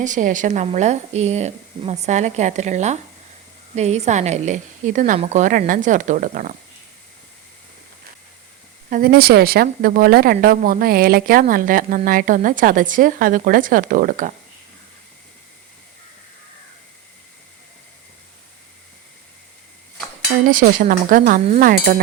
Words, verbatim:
അതിനുശേഷം നമ്മൾ ഈ മസാലക്കകത്തിലുള്ള ഈ സാധനമില്ലേ, ഇത് നമുക്ക് ഒരെണ്ണം ചേർത്ത് കൊടുക്കണം. അതിനുശേഷം ഇതുപോലെ രണ്ടോ മൂന്നോ ഏലക്ക നല്ല നന്നായിട്ടൊന്ന് ചതച്ച് അതും കൂടെ ചേർത്ത് കൊടുക്കാം. അതിനുശേഷം നമുക്ക് നന്നായിട്ടൊന്ന്